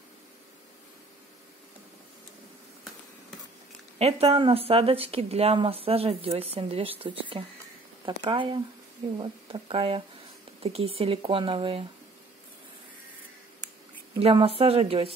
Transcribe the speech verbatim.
Это насадочки для массажа десен, две штучки. Такая и вот такая. Такие силиконовые. Для массажа десен.